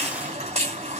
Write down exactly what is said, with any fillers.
(no speech)